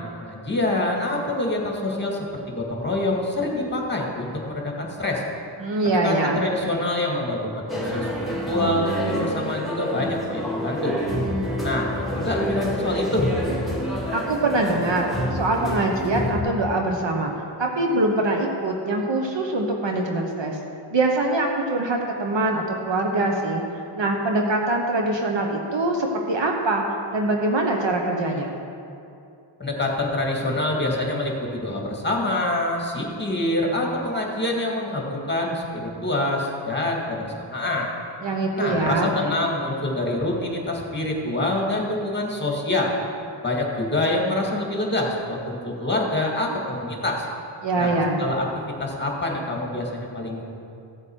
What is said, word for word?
Kajian atau kegiatan sosial seperti gotong royong sering dipakai untuk meredakan stres. Mmm, ya Pendekatan ya. tradisional yang menggabungkan unsur spiritual dan kebersamaan juga banyak kok yang membantu. Nah, mau juga lebih lanjut soal itu? Aku pernah dengar soal pengajian atau doa bersama, tapi belum pernah ikut yang khusus untuk manajemen stres. Biasanya aku curhat ke teman atau keluarga sih. Nah, pendekatan tradisional itu seperti apa dan bagaimana cara kerjanya? Pendekatan tradisional biasanya meliputi doa bersama, zikir, atau pengajian yang menggabungkan spiritual dan kebersamaan. Yang itu Nah, ya. rasa tenang muncul dari rutinitas spiritual dan dukungan sosial. Banyak juga yang merasa lebih lega setelah kumpul keluarga atau komunitas. Ya Nah, ya. setelah aktivitas apa nih kamu biasanya paling